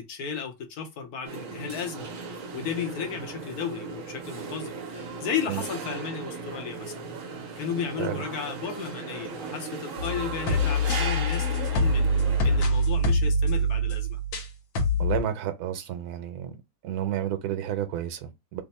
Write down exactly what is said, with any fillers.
تتشال أو تتشفّر بعد انتهاء الأزمة، وده بيتراجع بشكل دوري وبشكل منتظم، زي اللي حصل في ألمانيا وأستراليا مثلًا، كانوا بيعملوا فعلًا. مراجعة برلمانية وحذف تلقائي للبيانات علشان الناس تطمن إن الموضوع مش هيستمر بعد الأزمة. والله معاك حق أصلًا يعني إن هم يعملوا كده دي حاجة كويسة. ب